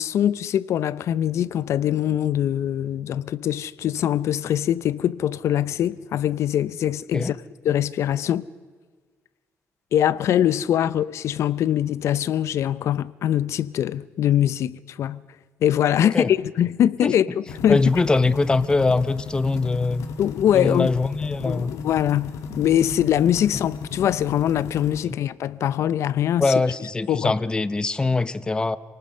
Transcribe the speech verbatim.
son, tu sais, pour l'après-midi, quand tu as des moments de, de- un peu, te- tu te sens un peu stressé, t'écoutes pour te relaxer avec des ex- ex- Ok. exercices de respiration. Et après, le soir, euh, si je fais un peu de méditation, j'ai encore un, un autre type de, de musique, tu vois. Et voilà. Ok. Et tout. Et tout. Ouais, du coup, tu en écoutes un peu, un peu tout au long de, tout au Ouais, long de la oh, journée. euh. voilà. Mais c'est de la musique sans, tu vois, c'est vraiment de la pure musique, hein. Il n'y a pas de parole, il n'y a rien. Ouais, C'est ouais, c'est juste c'est- pour, c'est un peu des, des sons, et cetera.